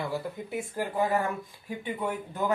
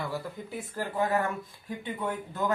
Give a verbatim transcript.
होगा तो fifty square को अगर हम फिफ्टी को दो